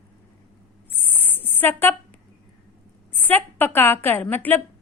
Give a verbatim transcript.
सकप सक पकाकर मतलब